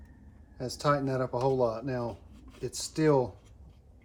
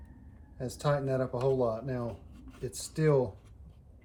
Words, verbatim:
has tightened that up a whole lot. Now, it's still